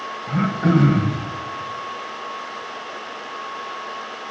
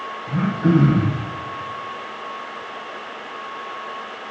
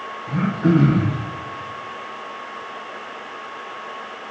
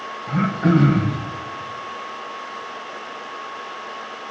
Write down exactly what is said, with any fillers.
(no speech)